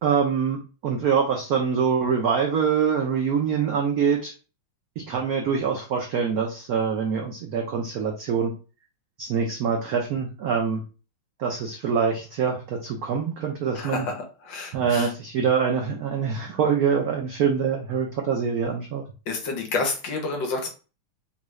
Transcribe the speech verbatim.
Ähm, und ja, was dann so Revival, Reunion angeht, ich kann mir durchaus vorstellen, dass, äh, wenn wir uns in der Konstellation das nächste Mal treffen, ähm, dass es vielleicht, ja, dazu kommen könnte, dass man, äh, sich wieder eine eine Folge oder einen Film der Harry-Potter-Serie anschaut. Ist denn die Gastgeberin du sagst